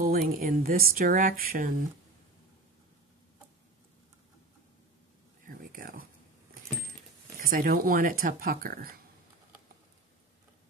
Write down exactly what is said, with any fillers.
pulling in this direction. There we go. Because I don't want it to pucker.